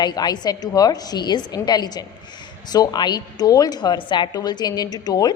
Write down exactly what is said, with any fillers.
Like I said to her, she is intelligent. So I told her, sat to will change into told.